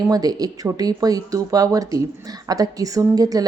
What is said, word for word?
मध्ये एक छोटी पई तुपावरती आता किसून घेतलेला